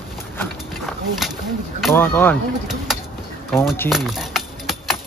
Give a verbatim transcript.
Come on, come on. Come on, cheese.